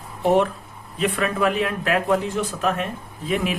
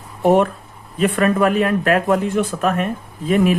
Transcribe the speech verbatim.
और ये फ्रंट वाली एंड बैक वाली जो सतह हैं ये नीली